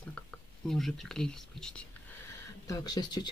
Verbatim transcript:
Так как они уже приклеились почти. Так, сейчас чуть